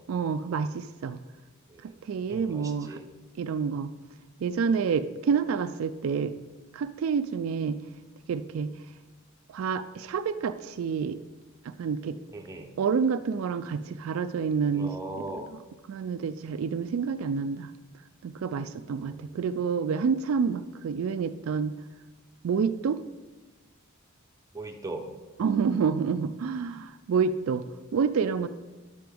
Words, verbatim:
어 맛있어. 칵테일 어, 뭐 맛있지. 이런 거. 예전에 캐나다 갔을 때 칵테일 중에 되게 이렇게 과 샤벳 같이 약간 이렇게 응, 응. 얼음 같은 거랑 같이 갈아져 있는 어, 그런데 잘 이름이 생각이 안 난다. 그거 맛있었던 것 같아. 그리고 왜 한참 막 그 유행했던 모히또? 모히또. 모히또. 모히또 이런 거